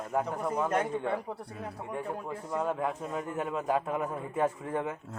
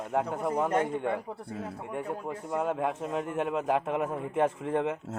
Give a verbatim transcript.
দাগটা সব বন্ধ হয়ে ছিল। পশ্চিমবাংলা ভ্যাকসিন মেরে দিয়ে তাহলে দাগটা গেলে সব ইতিহাস খুলে যাবে।